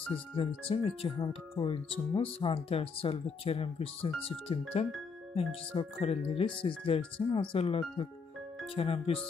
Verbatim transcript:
Sizler için iki harika oyuncumuz Hande Erçel ve Kerem Bürsin çiftinden en güzel kareleri sizler için hazırladık. Kerem Bürsin